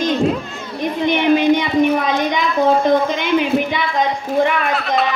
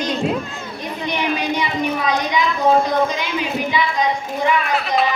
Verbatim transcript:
इसलिए मैंने अपनी वालिदा को टोकरे में बिठाकर पूरा